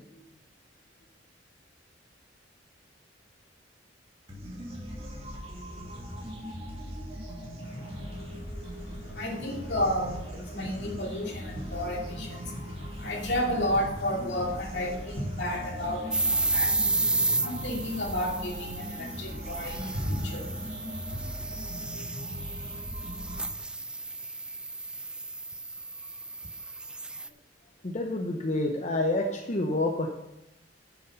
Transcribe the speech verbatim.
I think uh, it's mainly pollution and car emissions. I travel a lot for work and I feel bad about it sometimes. I'm thinking about getting an electric car in the future. That would be great. I actually walk